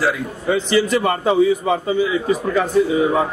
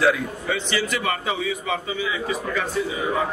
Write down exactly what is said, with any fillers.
जारी है। सीएम से वार्ता हुई, इस वार्ता में किस प्रकार से